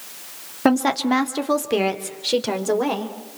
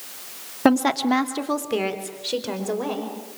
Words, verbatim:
From such masterful spirits, she turns away.